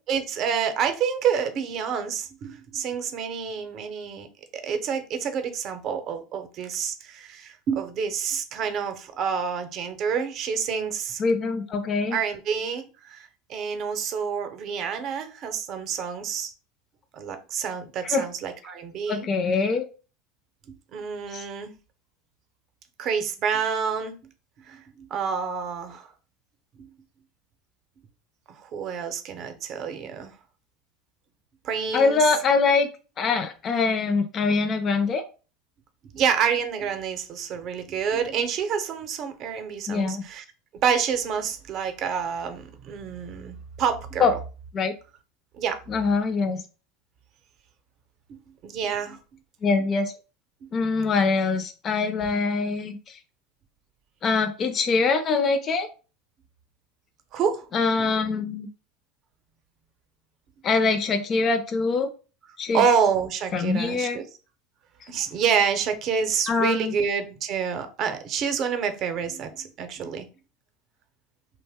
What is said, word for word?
It's uh, I think uh, Beyonce sings many many. It's a it's a good example of, of this of this kind of uh gender. She sings Rhythm, R okay. and B, and also Rihanna has some songs like sound that sounds like R and B. Okay. Mm, Chris Brown. Uh, who else can I tell you? I love Prince. I like uh, um Ariana Grande. Yeah, Ariana Grande is also really good, and she has some some R and B songs, Yeah. but she's most like um mm, pop girl. Pop, right? Yeah, Uh-huh, yes. yeah. Yes, yes. Mm, what else? I like um Ed Sheeran, I like it. Who? Um I like Shakira too. She's Oh, from Shakira. here. She's yeah, Shakira is really Um good too. Uh, she's one of my favorites, act- actually.